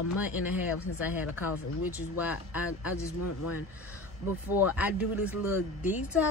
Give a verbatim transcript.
a month and a half since I had a coffin, which is why I, I just want one before I do this little detox.